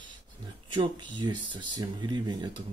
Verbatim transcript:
Значок есть совсем, гребень. Это